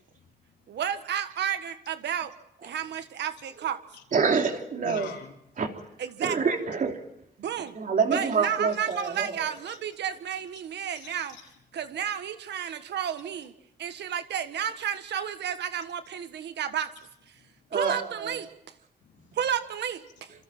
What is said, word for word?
Was I arguing about how much the outfit costs? No. Exactly. Boom. Now, but now I'm not gonna lie, y'all. Lil B just made me mad now, cause now he trying to troll me and shit like that. Now I'm trying to show his ass I got more pennies than he got boxes. Pull oh. up the link. Pull up the link.